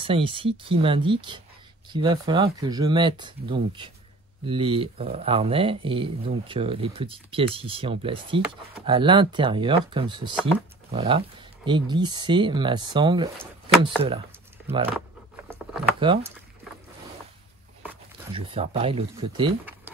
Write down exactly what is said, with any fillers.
ici qui m'indique qu'il va falloir que je mette donc les euh, harnais et donc euh, les petites pièces ici en plastique à l'intérieur comme ceci, voilà, et glisser ma sangle comme cela, voilà, d'accord. Je vais faire pareil de l'autre côté,